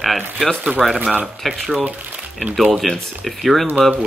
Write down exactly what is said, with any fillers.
Add just the right amount of textural indulgence. If you're in love with